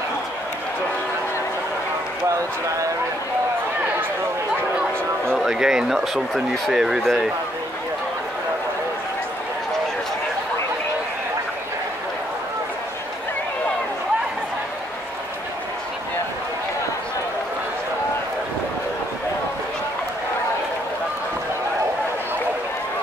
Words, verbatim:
Well, again, not something you see every day.